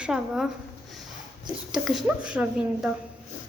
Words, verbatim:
Warszawa. To jest jakaś nowsza winda.